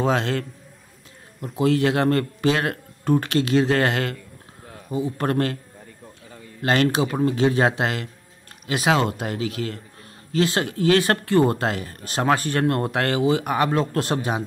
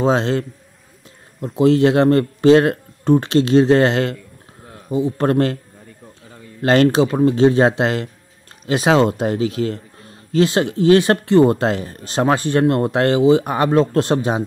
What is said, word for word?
हुआ है और कोई जगह में पैर टूट के गिर गया है, वो ऊपर में लाइन के ऊपर में गिर जाता है, ऐसा होता है। देखिए ये सब ये सब क्यों होता है, समर सीजन में होता है, वो आप लोग तो सब जानते